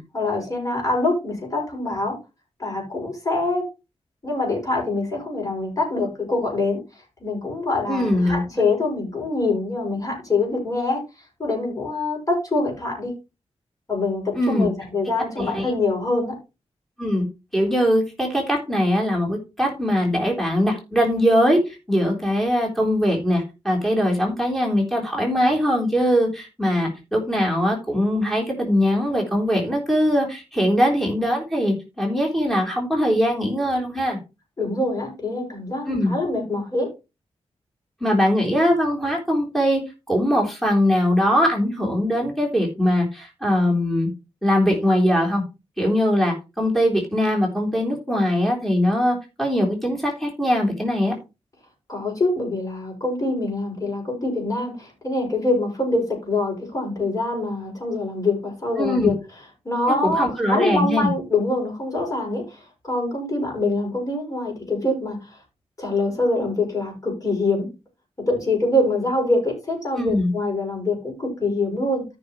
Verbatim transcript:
hoặc là ở trên, a, Outlook mình sẽ tắt thông báo và cũng sẽ nhưng mà điện thoại thì mình sẽ không thể nào mình tắt được cái cuộc gọi đến, thì mình cũng, gọi là, hạn Ừm. chế thôi, mình cũng nhìn nhưng mà mình hạn chế cái việc nghe ấy. Lúc đấy mình cũng, ơ, tắt chuông điện thoại đi và mình tập trung mình Ừm, dành thời cái cách gian cho này bản thân hay. nhiều hơn á. Ừm, kiểu như, cái cái cách này á là một cái cách mà để bạn đặt ranh giới giữa cái, a, công việc nè và cái đời sống cá nhân để cho thoải mái hơn, chứ mà lúc nào á cũng thấy cái tin nhắn về công việc nó cứ hiện đến, hiện đến thì cảm giác như là không có thời gian nghỉ ngơi luôn ha. Đúng rồi á, thế nên cảm giác nó khá Ừm. là mệt mỏi ấy. Mà bạn nghĩ á, văn hóa công ty cũng một phần nào đó ảnh hưởng đến cái việc mà, ờm, làm việc ngoài giờ hông? Kiểu như là, công ty Việt Nam và công ty nước ngoài á thì nó có nhiều cái chính sách khác nhau về cái này á. Có chứ, bởi vì là công ty mình làm thì là công ty Việt Nam, thế nên là cái việc mà phân biệt rạch ròi cái khoảng thời gian mà trong giờ làm việc và sau giờ làm Ừm, việc nó nó cũng hông có rõ khá là ràng mong ha. manh đúng rồi, nó không rõ ràng ấy. Còn công ty bạn mình làm công ty nước ngoài thì cái việc mà trả lời sau giờ làm việc là cực kỳ hiếm, và thậm chí cái việc mà giao việc ấy, sếp giao việc Ừm. ngoài giờ làm việc cũng cực kỳ hiếm luôn.